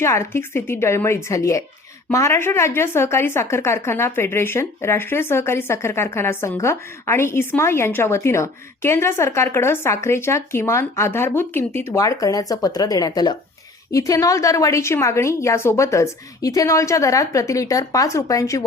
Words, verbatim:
ची आर्थिक स्थिती डळमळीत झाली आहे। महाराष्ट्र राज्य सहकारी साखर कारखाना फेडरेशन, राष्ट्रीय सहकारी साखर कारखाना संघ आणि इस्मा यांच्या वतीनं केंद्र सरकारकडे साखरेच्या किमान आधारभूत किमतीत वाढ करण्याचं पत्र देण्यात आलं। इथेनॉल दरवाढीची मागणी यासोबतच इथेनॉलच्या दरात प्रति लिटर पाच रुपयांची